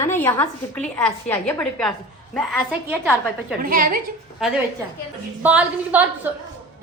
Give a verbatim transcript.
ना यहाँ से छिपकली ऐसे आई है बड़े प्यार से, मैं ऐसा किया चार पाई पे चढ़ गई है। बालकनी के बाहर